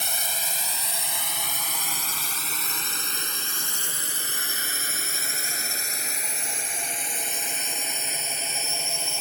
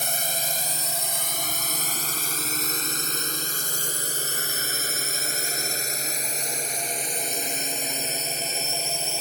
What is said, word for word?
(no speech)